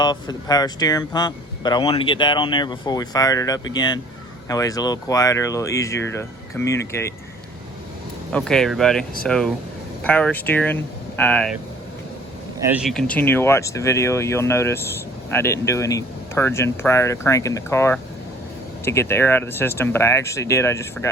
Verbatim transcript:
off for the power steering pump, but I wanted to get that on there before we fired it up again. That way it's a little quieter, a little easier to communicate. Okay, everybody, so power steering, I, as you continue to watch the video, you'll notice I didn't do any purging prior to cranking the car to get the air out of the system, but I actually did. I just forgot